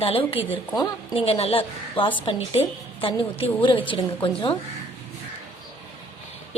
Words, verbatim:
அளவுக்கு இது இருக்கும். நீங்கள் நல்லா வாஷ் பண்ணிவிட்டு தண்ணி ஊற்றி ஊற வச்சுடுங்க கொஞ்சம்.